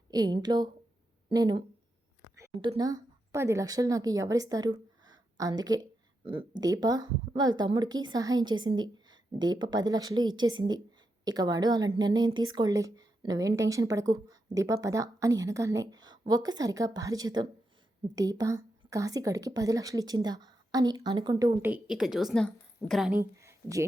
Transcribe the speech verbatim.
ఈ ఇంట్లో నేను ఉంటున్నా పది లక్షలు నాకు ఎవరిస్తారు? అందుకే దీప వాళ్ళ తమ్ముడికి సహాయం చేసింది. దీప పది లక్షలు ఇచ్చేసింది. ఇక వాడు అలాంటి నిర్ణయం తీసుకోలే. నువ్వేం టెన్షన్ పడకు దీప పద అని వెనకాలనే ఒక్కసారిగా పారిజాతం దీప కాశీగడికి పది లక్షలు ఇచ్చిందా అని అనుకుంటూ ఉంటే ఇక జ్యోత్స్న గ్రాని